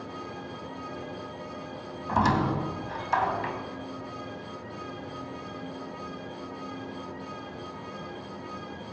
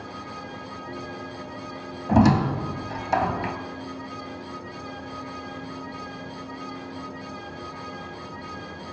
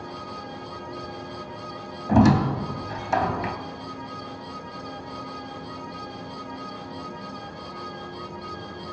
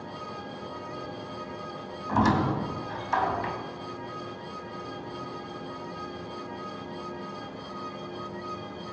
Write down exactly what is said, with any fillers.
(no speech)